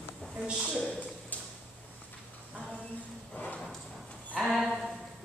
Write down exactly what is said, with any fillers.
and should. Um, and